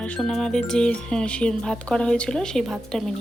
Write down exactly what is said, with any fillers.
সোনামাদের যে ভাত করা হয়েছিল সেই ভাতটা আমি